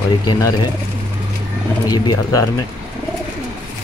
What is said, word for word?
और एक नर है, ये भी हज़ार में।